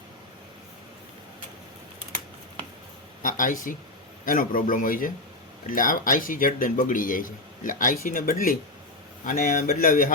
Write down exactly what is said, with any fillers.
આ આઈસી એનો પ્રોબ્લેમ હોય છે, એટલે આ આઈસી જડદન બગડી જાય છે. એટલે આઈસીને બદલી અને બદલાવી